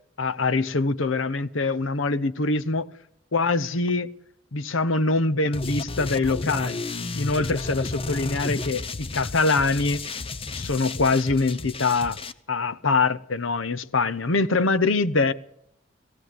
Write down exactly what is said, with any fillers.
ha, ha ricevuto veramente una mole di turismo quasi, diciamo, non ben vista dai locali. Inoltre c'è da sottolineare che i catalani sono quasi un'entità a parte, no, in Spagna, mentre Madrid è